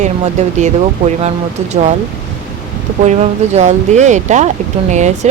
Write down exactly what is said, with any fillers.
এর মধ্যে দিয়ে দেবো পরিমাণ মতো জল। তো পরিমাণ মতো জল দিয়ে এটা একটু নেড়ে